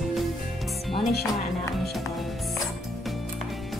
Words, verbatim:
Ano siya, ana, ano siya guys.